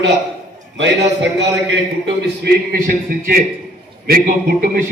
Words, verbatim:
మహిళా సంఘాలకే కుటుంబ sweet machines ఇచ్చే మీకు కుటుంబ